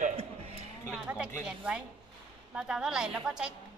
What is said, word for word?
ก็จะเขียนไว้เราจะเท่าไหร่แล้วก็ใช้